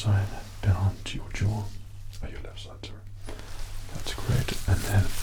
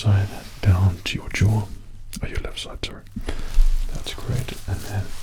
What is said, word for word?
side down to your jaw, or your left side, sorry. That's great. And then